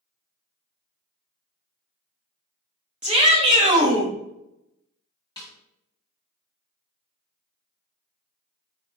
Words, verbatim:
Damn you!